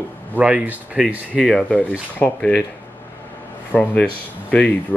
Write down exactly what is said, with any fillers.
raised piece here that is copied from this bead